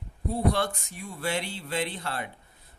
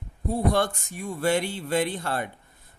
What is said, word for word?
who hugs you very, very hard.